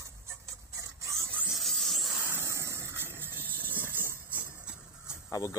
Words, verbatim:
I will go